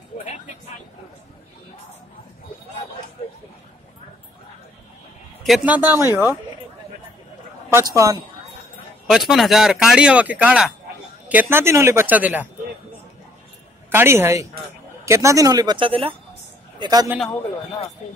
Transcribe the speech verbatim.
कितना दाम है हो? पचपन पचपन हजार। काड़ी हवा के काड़ा कितना दिन होली बच्चा दिला? काड़ी है कितना दिन होली बच्चा दिला? एक आध महीना हो गया है ना।